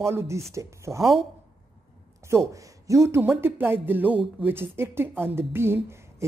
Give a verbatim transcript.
follow these steps. So how? So you to multiply the load which is acting on the beam